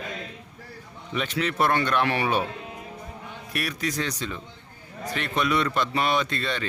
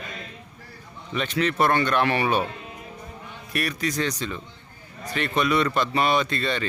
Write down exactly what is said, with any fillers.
లక్ష్మీపురం గ్రామంలో కీర్తిశేషులు శ్రీ కొల్లూరి పద్మావతి గారి